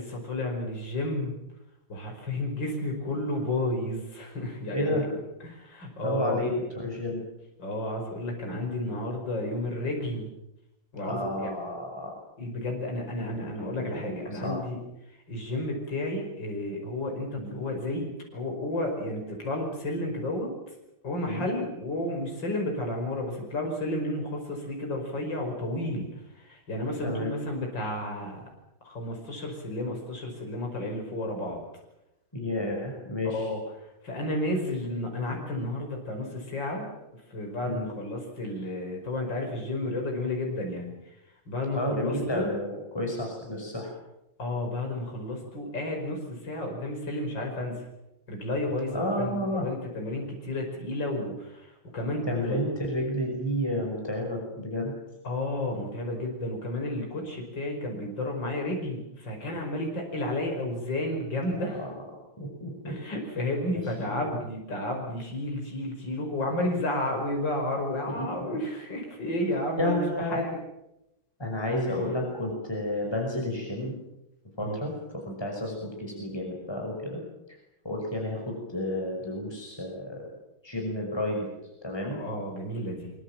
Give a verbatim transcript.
لسه طالع من الجيم وحرفيا جسمي كله بايظ ايه يعني. ده؟ برافو اه عليك بتروح الجيم. اه عاوز اقول لك كان عندي النهارده يوم الرجل. وعاوز يعني آه. بجد انا انا انا انا اقول لك على حاجه. انا عندي صعب. الجيم بتاعي. آه، هو انت هو زي هو هو يعني بتطلع له بسلم كدهوت. هو محل وهو مش سلم بتاع العماره بس بيطلع له سلم ليه مخصص ليه كده رفيع وطويل. يعني مثلا تقول تمام. مثلا بتاع خمستاشر سلمه ستاشر سلمه طالعين لفوق ورا بعض. ياه اه ماشي. فانا نازل انا قعدت النهارده بتاع نص ساعه في بعد ما مم. خلصت ال- طبعا انت عارف الجيم رياضه جميله جدا يعني. بعد ما اه خلصته جميلة وكويسة للصحة. اه بعد ما خلصته قاعد نص ساعه قدام السلم مش عارف انزل. رجليا بايظه حرفيا اتمرنت اه تمارين كتيره تقيله و... وكمان تمرينة كنت. الرجل دي متعبة بجد. اه متعبه جدا وكمان الكوتش بتاعي كان بيتدرب معايا رجل فكان عمال يتقل عليا اوزان جامده. آه. فاهمني فتعبني تعبني شيل شيل شيل وهو عمال يزعق ويجعر ويعمل في ايه يا عم انا لا مش لا في لا، حاجه. أنا عايز أقول لك كنت بنزل الجيم في مم. فترة، فكنت عايز أظبط جسمي جامد بقى وكده، فقلت يعني هاخد دروس جيم برايفت. تمام. اه جميله دي.